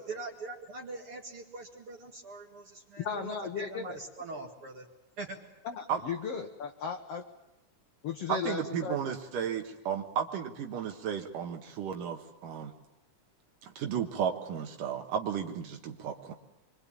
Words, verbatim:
Did I did I kind of answer your question, brother? I'm sorry, Moses, man. No, no, yeah, yeah. I might have spun off, brother. You're good. I, I, I, what you say, I think the people on this stage, um, I think the people on this stage are mature enough, um, to do popcorn style. I believe we can just do popcorn.